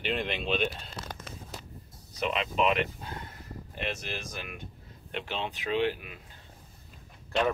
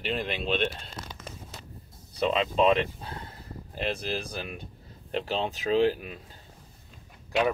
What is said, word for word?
do anything with it. So I bought it as is and have gone through it and got it